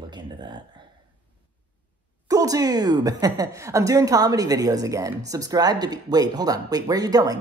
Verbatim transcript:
Look into that. CoolTube! I'm doing comedy videos again. Subscribe to be- wait, hold on. Wait, where are you going?